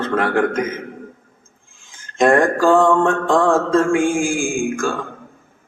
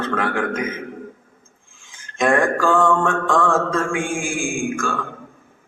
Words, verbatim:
सुना करते हैं, है काम आदमी का